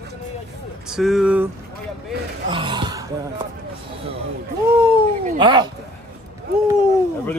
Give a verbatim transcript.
two. Oh. Woo! Ah! Woo!